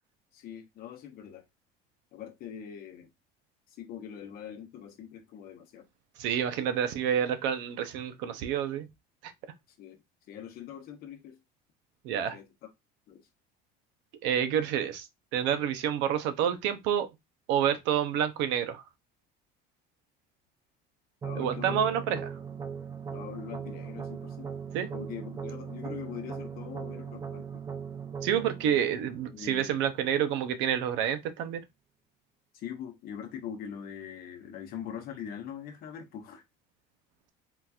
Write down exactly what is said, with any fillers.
Sí, no, sí es verdad. Aparte, sí, como que lo del mal aliento para siempre es como demasiado. Sí, imagínate así, voy a hablar con recién conocidos, sí. Sí, sí, el ochenta por ciento elige eso. Sí, Ya. está. Eh, ¿qué prefieres? ¿Tener revisión borrosa todo el tiempo o ver todo en blanco y negro? Igual está más o menos pareja. No, el blanco y negro, cien por ciento. ¿Sí? Como que yo, yo creo que podría ser todo más o menos normal. Sí, pues, porque si ves en blanco y negro como que tienes los gradientes también. Sí, pues, y aparte como que lo de la visión borrosa literal no me deja ver, pues.